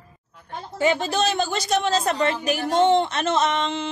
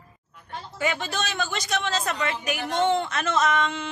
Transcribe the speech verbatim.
Kaya Budoy, mag-wish ka muna sa birthday mo. Ano ang